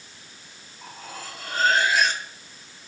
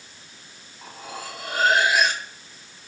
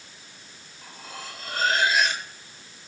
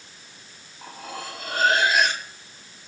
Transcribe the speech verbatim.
(no speech)